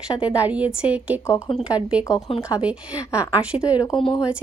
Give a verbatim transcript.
একসাথে দাঁড়িয়েছে কে কখন কাটবে কখন খাবে। আশি তো এরকমও হয়েছে